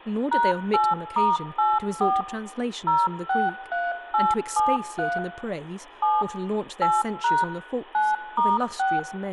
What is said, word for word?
nor did they omit on occasion to resort to translations from the Greek, and to expatiate in the praise or to launch their censures on the faults of illustrious men.